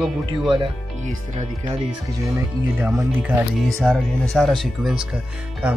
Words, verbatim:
तो बूटी वाला ये इस तरह दिखा दे, इसके जो है ना ये दामन दिखा दे, ये सारा जो है ना सारा सीक्वेंस का काम